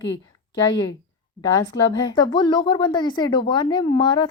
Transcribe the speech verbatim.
कि क्या ये डांस क्लब है। तब वो लोफर बंदा जिसे डोवान ने मारा